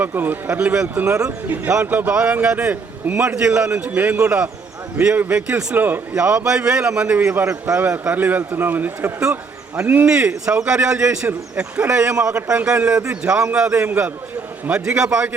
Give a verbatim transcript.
తరలి వెళ్తున్నారు. దాంట్లో భాగంగానే ఉమ్మడి జిల్లా నుంచి మేము కూడా వెహికల్స్లో యాభై వేల మంది వరకు తరలి వెళ్తున్నామని చెప్తూ అన్ని సౌకర్యాలు చేసినారు. ఎక్కడ ఏం ఆకటంకం లేదు, జామ్ కాదు, ఏం కాదు. మజ్జిగ పాకి